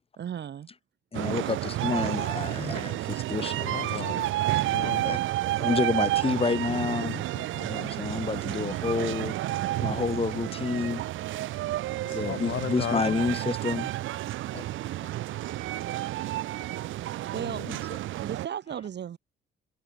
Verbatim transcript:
Mm-hmm. And I woke up this morning, fixed this shit. I'm drinking my tea right now. You know what I'm saying? I'm about to do a whole, my whole little routine to boost, boost my immune system. Well, the South know the Zoom.